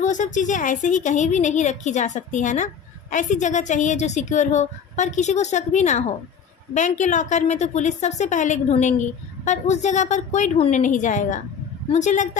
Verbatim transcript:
वो सब चीज़ें ऐसे ही कहीं भी नहीं रखी जा सकती है ना। ऐसी जगह चाहिए जो सिक्योर हो पर किसी को शक भी ना हो। बैंक के लॉकर में तो पुलिस सबसे पहले ढूंढेंगी, पर उस जगह पर कोई ढूंढने नहीं जाएगा। मुझे लगता